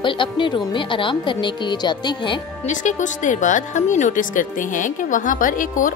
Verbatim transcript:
पल अपने रूम में आराम करने के लिए जाते हैं, जिसके कुछ देर बाद हम ये नोटिस करते हैं कि वहाँ पर एक और